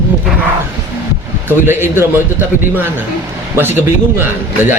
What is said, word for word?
Kewilayah Indramayu itu tapi di mana? Masih kebingungan dari